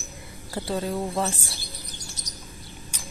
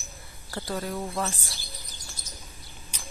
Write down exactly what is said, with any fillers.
которые у вас.